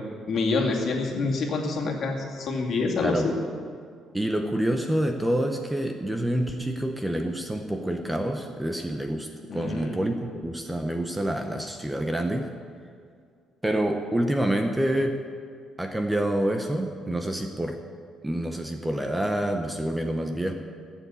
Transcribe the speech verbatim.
millones, ya ni, ni sé cuántos son acá, son diez, algo así. Claro. Y lo curioso de todo es que yo soy un chico que le gusta un poco el caos, es decir, le gusta Cosmopolita, me gusta, me gusta la, la ciudad grande, pero últimamente ha cambiado eso, no sé si por, no sé si por la edad, me estoy volviendo más viejo,